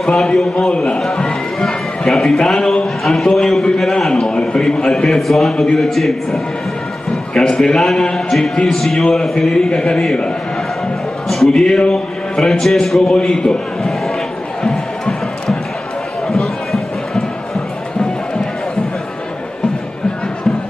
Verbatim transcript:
Fabio Molla, capitano Antonio Primerano al, primo, al terzo anno di reggenza, castellana gentil signora Federica Careva, scudiero Francesco Bonito.